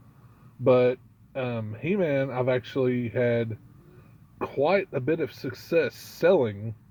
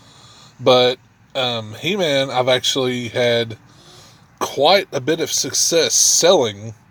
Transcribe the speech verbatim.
But um, He-Man, I've actually had quite a bit of success selling